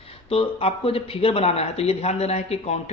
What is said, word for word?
तो आपको जब फिगर बनाना है तो ये ध्यान देना है कि कंटेंट